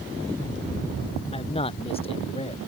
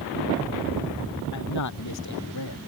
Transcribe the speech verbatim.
I've not missed any rail.